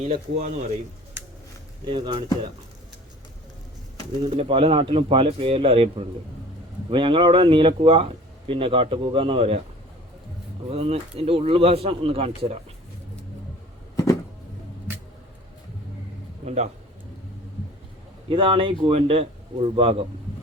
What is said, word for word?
നീലക്കൂവ എന്ന് പറയും. ഞാൻ കാണിച്ചു തരാം. ഇതിന് പല നാട്ടിലും പല പേരിൽ അറിയപ്പെടുന്നുണ്ട്. അപ്പോൾ ഞങ്ങളവിടെ നീലക്കൂവ പിന്നെ കാട്ടുകൂക എന്ന് പറയാം. അപ്പോൾ ഒന്ന് ഇതിൻ്റെ ഉൾഭാഷ ഒന്ന് കാണിച്ചു തരാം. കണ്ടോ, ഇതാണ് ഈ കൂവിൻ്റെ ഉൾഭാഗം.